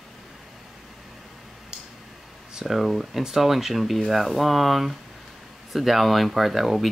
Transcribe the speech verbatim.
So installing shouldn't be that long. It's the downloading part that will be